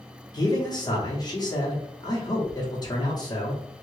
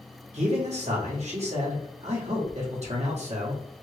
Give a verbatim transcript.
Heaving a sigh, she said, "I hope it will turn out so."